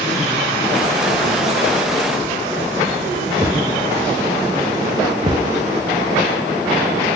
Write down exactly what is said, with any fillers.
(no speech)